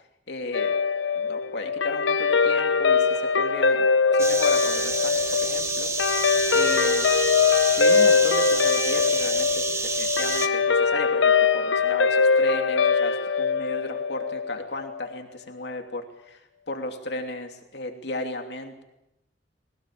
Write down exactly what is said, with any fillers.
Eh, nos pueden quitar un montón de tiempo y sí se podrían, sí mejora cuando no están, por ejemplo. Eh, sí hay un montón de tecnologías que realmente definitivamente es necesaria, por ejemplo, como mencionaba esos trenes, o sea, es un medio de transporte, ca- cuánta gente se mueve por, por los trenes eh, diariamente.